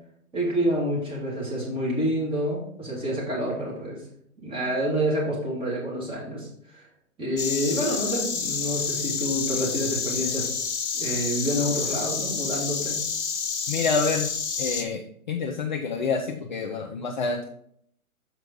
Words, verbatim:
El clima muchas veces es muy lindo, o sea, sí hace calor, pero pues nada, uno ya se acostumbra ya con los años. Y bueno, no sé, no sé si tú te tienes experiencias eh, viviendo en otros lados, ¿no? Mudándote. Mira, a ver, eh, qué interesante que lo digas así, porque, bueno, más adelante